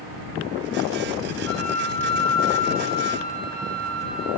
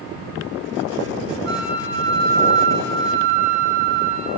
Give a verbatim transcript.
(no speech)